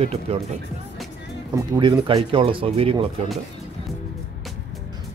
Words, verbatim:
ഒക്കെ ഉണ്ട്. നമുക്ക് ഇവിടെ ഇരുന്ന് കഴിക്കാനുള്ള സൗകര്യങ്ങളൊക്കെ ഉണ്ട്.